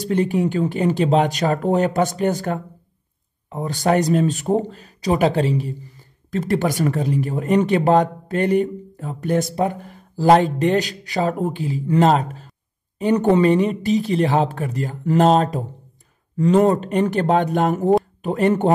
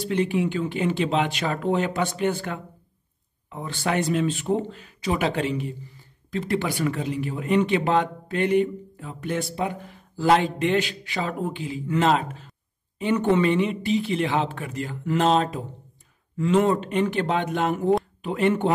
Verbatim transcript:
पे लिखेंगे क्योंकि एन के बाद शॉर्ट ओ है फर्स्ट प्लेस का, और साइज में हम इसको छोटा करेंगे, फिफ्टी परसेंट कर लेंगे। और एन के बाद पहले प्लेस पर लाइट डैश शॉर्ट ओ के लिए नॉट, एन को मैंने टी के लिए हाफ कर दिया, नॉट। नोट एन के बाद लॉन्ग ओ, तो एन को